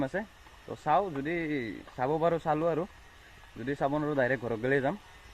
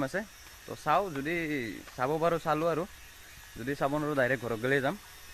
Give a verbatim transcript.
আছে তো চাও যদি চাব পাৰো চালো আৰু যদি চাব নোৱাৰো ডাইৰেক্ট ঘৰত গ'লে যাম